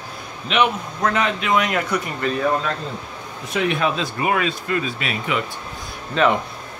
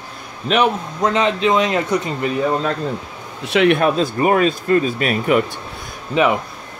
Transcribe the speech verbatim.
No, we're not doing a cooking video. I'm not going to show you how this glorious food is being cooked. No.